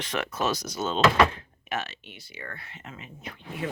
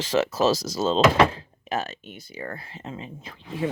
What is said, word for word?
so it closes a little uh, easier. I mean, you